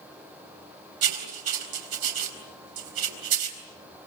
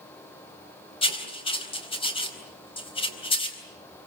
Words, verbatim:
(no speech)